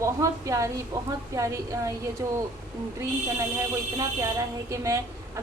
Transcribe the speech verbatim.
बहुत प्यारी बहुत प्यारी ये जो ड्रीम चैनल है वो इतना प्यारा है कि मैं